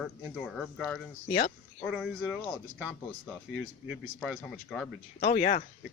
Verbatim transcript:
indoor herb gardens. Yep. Or don't use it at all, just compost stuff. You'd be surprised how much garbage. Oh yeah. It